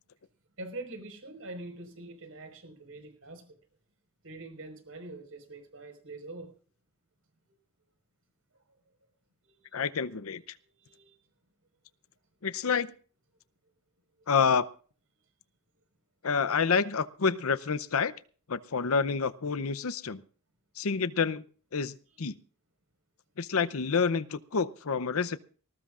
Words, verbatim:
Definitely we should. I need to see it in action to really grasp it. Reading dense manuals just makes my eyes glaze over. I can relate. It's like uh, uh, I like a quick reference guide, but for learning a whole new system, seeing it done is key. It's like learning to cook from a recipe.